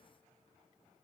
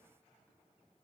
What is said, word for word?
(no speech)